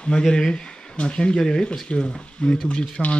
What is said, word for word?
On a galéré, on a quand même galéré parce qu'on était obligé de faire un